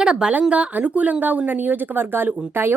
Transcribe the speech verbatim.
ఇక్కడ బలంగా అనుకూలంగా ఉన్న నియోజకవర్గాలు ఉంటాయో